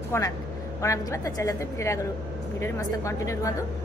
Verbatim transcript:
कोणार्क कोणार्क जी तो चलते video video मस्त कंटिन्यू रुहतु।